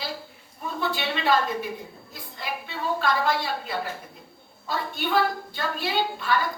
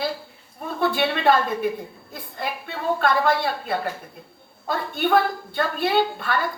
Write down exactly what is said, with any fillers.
उनको जेल में डाल देते थे। इस एक्ट पे वो कार्रवाई किया करते थे। और इवन जब ये भारत